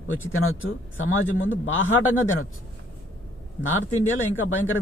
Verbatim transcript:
వచ్చి తినొచ్చు, సమాజం ముందు బాహాటంగా తినొచ్చు. నార్త్ ఇండియాలో ఇంకా భయంకరంగా